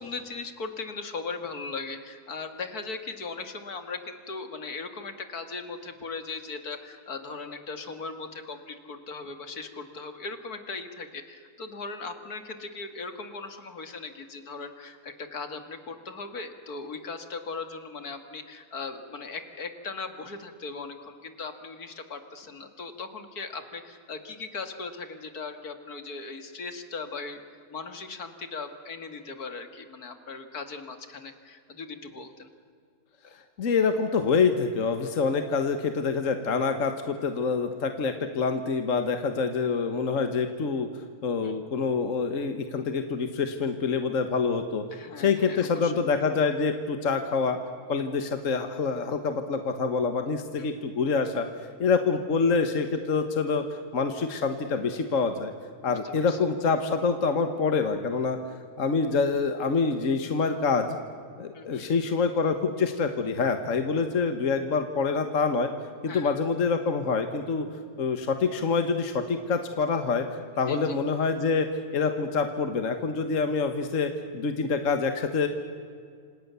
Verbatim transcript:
পছন্দের জিনিস করতে কিন্তু সবারই ভালো লাগে। আর দেখা যায় কি যে অনেক সময় আমরা কিন্তু মানে এরকম একটা কাজের মধ্যে পড়ে যাই যেটা আ ধরেন একটা সময়ের মধ্যে কমপ্লিট করতে হবে বা শেষ করতে হবে। এরকম একটা ই থাকে। তো ধরেন আপনার ক্ষেত্রে কি এরকম কোনো সময় হইছে নাকি যে ধরেন একটা কাজ আপনি করতে হবে। তো ওই কাজটা করার জন্য মানে আপনি আ মানে এক একটানা বসে থাকতে হবে অনেকক্ষণ। কিন্তু আপনি ওই জিনিসটা পারতেছেন না। তো তখন কি আপনি আ কি, কি কাজ করে থাকেন যেটা আরকি আপনার ওই যে এই স্ট্রেসটা বা এই মানসিক শান্তিটা এনে দিতে পারে আরকি। মানে আপনার ওই কাজের মাঝখানে যদি একটু বলতেন। জি, এরকম তো হয়েই থাকে। অফিসে অনেক কাজের ক্ষেত্রে দেখা যায় টানা কাজ করতে দ থাকলে একটা ক্লান্তি বা দেখা যায় যে মনে হয় যে একটু ও হুম। কোনো ও এ এখান থেকে একটু রিফ্রেশমেন্ট পেলে বোধহয় ভালো হতো। হ্যাঁ, সেই হ্যাঁ ক্ষেত্রে সাধারণত অবশ্যই। দেখা যায় যে একটু চা খাওয়া, কলিগদের সাথে হালা হালকা পাতলা কথা বলা বা নিচ থেকে হুম, একটু ঘুরে আসা। এরকম করলে সেক্ষেত্রে হচ্ছে হলো মানসিক শান্তিটা বেশি পাওয়া যায়। আর বুঝতে পারছি। এরকম চাপ সাধারণত আমার পড়ে না। কেননা আমি যা আমি যেই সময়ের কাজ হুম, এ হুম। সেই সময় করার খুব চেষ্টা করি। হ্যাঁ, তাই বলে যে দুই এক বার পড়ে না তা নয়। কিন্তু হ্যাঁ, হ্যাঁ। মাঝে মধ্যে এরকম হয়। কিন্তু ও সঠিক সময়ে যদি সঠিক কাজ করা হয়, জি, তাহলে জি। মনে হয় যে এরকম চাপ পড়বে না। এখন যদি আমি অফিসে দুই তিন টা কাজ একসাথে